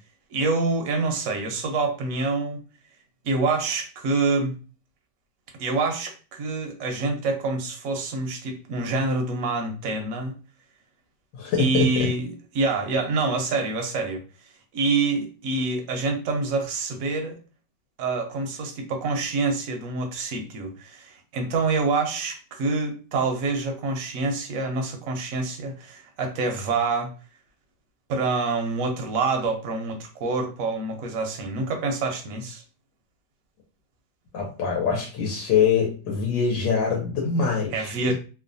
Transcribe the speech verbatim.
Eu, eu não sei, eu sou da opinião, eu acho que eu acho que a gente é como se fôssemos tipo um género de uma antena e yeah, yeah, não, a sério, a sério. E, e a gente estamos a receber ah, como se fosse tipo a consciência de um outro sítio. Então eu acho que talvez a consciência, a nossa consciência até vá para um outro lado ou para um outro corpo ou uma coisa assim. Nunca pensaste nisso? Ah pá, eu acho que isso é viajar É demais. via.